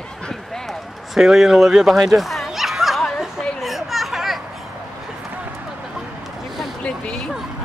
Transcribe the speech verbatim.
Is Haley and Olivia behind you? Oh, that's Haley. You can't believe me.